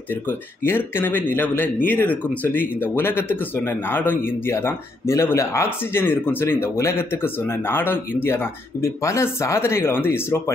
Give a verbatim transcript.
ஏற்கனவே நிலவுல நீர் இருக்குன்னு சொல்லி இந்த உலகத்துக்கு சொன்ன நாடும் இந்தியா தான். நிலவுல ஆக்சிஜன் இருக்குன்னு சொல்லி இந்த உலகத்துக்கு சொன்ன நாடும் இந்தியா தான். இப்படி பல சாதனைகளை வந்து இஸ்ரோ